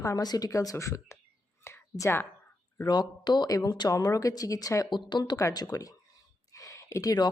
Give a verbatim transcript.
Pharmaceuticals ওষুধ, যা রক্ত এবং চর্মরোগের চিকিৎসায় অত্যন্ত কার্যকরী। এটি রক্ত